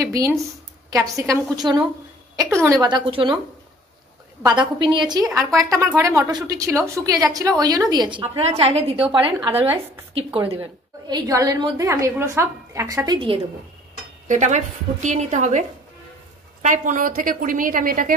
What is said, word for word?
Beans, capsicum কুচোনো, একটু ধনেপাতা কুচোনো, বাঁধাকপি নিয়েছি, আর কয়েকটা আমার ঘরে মটরশুঁটি ছিল, শুকিয়ে যাচ্ছিল ওই জন্য দিয়েছি। আপনারা চাইলে দিতেও পারেন, আদারওয়াইজ স্কিপ করে দিবেন। এই জলের মধ্যে আমি এগুলো সব একসাথেই দিয়ে দেবো। এটা আমায় ফুটিয়ে নিতে হবে প্রায় পনেরো থেকে কুড়ি মিনিট। আমি এটাকে